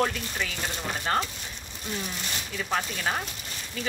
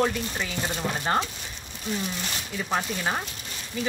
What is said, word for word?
Holding ட்ரேங்கிறது ஒன்று தான். இது பார்த்தீங்கன்னா நீங்கள்